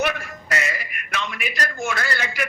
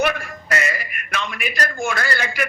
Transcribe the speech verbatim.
vote है, nominated vote है, elected